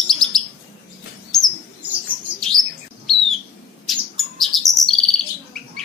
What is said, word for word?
(no speech)